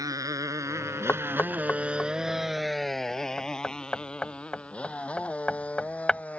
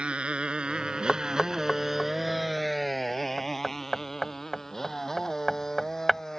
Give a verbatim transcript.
(no speech)